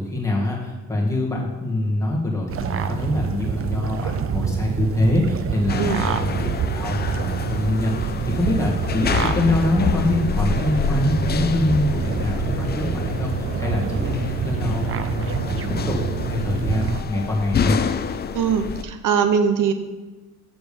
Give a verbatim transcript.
Khi nào ha, và như bạn, ừm, nói vừa rồi bạn có thấy là bị do bạn ngồi sai tư thế nên là đau và không nguyên nhân. Thì không biết là cái cơn đau đó nó có còn có liên quan đến cái nguyên nhân cụ thể nào liên quan đến bạn hay không? Hay là chỉ cơn đau tiếp tục theo thời gian ngày qua ngày thôi? Ừm, ờ, mình thì